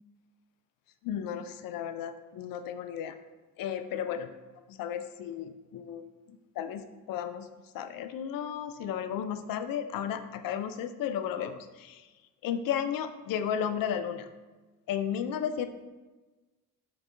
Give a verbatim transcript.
No lo sé, la verdad, no tengo ni idea. Eh, pero bueno, vamos a ver si mm, tal vez podamos saberlo, si lo averiguamos más tarde. Ahora acabemos esto y luego lo vemos. ¿En qué año llegó el hombre a la luna? ¿En mil novecientos?